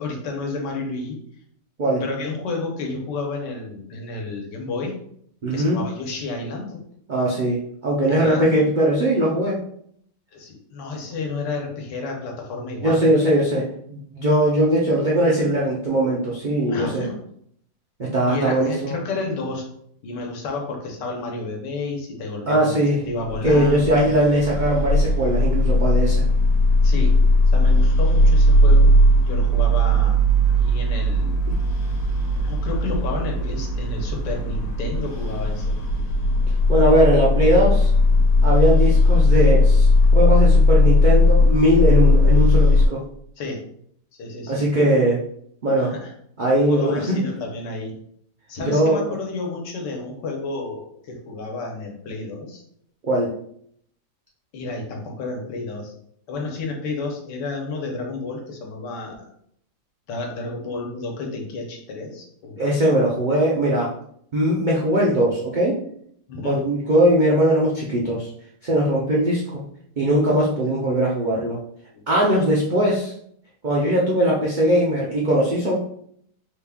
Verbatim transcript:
ahorita no es de Mario y Luigi, pero ¿cuál? había un juego que yo jugaba en el, en el Game Boy que se llamaba Ujú. Yoshi Island, Ah, sí. Aunque no que es era, R P G, pero sí, lo jugué. sí, no, ese no era R P G, era plataforma Yo igual. sé, yo sé, yo sé. Yo, yo de hecho lo tengo en el celular en este momento, sí, yo sé. Está, Y está era, eh, creo buenísimo. que era el dos y me gustaba porque estaba el Mario Bebé y si te Ah, golpeabas se te sí. iba Que yo sé, volando. ahí le sacaron varias secuelas, incluso para D S. Sí, o sea, me gustó mucho ese juego. Yo lo jugaba ahí en el, no creo que lo jugaba en el, Play- en el Super Nintendo, jugaba ese. Bueno, a ver, en la Play dos habían discos de s- juegos de Super Nintendo, mil en un, en un solo disco. Sí, sí, sí, sí. Así que, bueno, ahí Pudo haber sido también ahí. ¿Sabes qué me yo, acuerdo yo mucho de un juego que jugaba en el Play dos? ¿cuál? Mira, y tampoco era el Play dos. Bueno, sí, en el Play dos era uno de Dragon Ball que se llamaba Da- Dragon Ball Budokai Tenkaichi tres. Ese me lo jugué, mira, m- me jugué el dos, ¿ok? Ujú. Cuando yo y mi hermano éramos chiquitos, se nos rompió el disco y nunca más pudimos volver a jugarlo. Años después, cuando yo ya tuve la P C Gamer y conocí